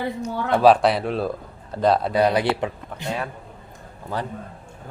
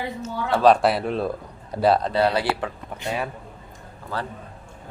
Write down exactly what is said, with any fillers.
Sabar, tanya dulu. Ada ada lagi pertanyaan? Aman?